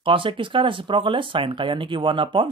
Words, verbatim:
Cosec किसका reciprocal है? Sign का, यानी कि वन अपॉन